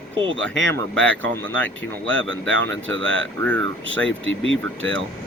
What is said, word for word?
pull the hammer back on the nineteen eleven down into that rear safety beaver tail.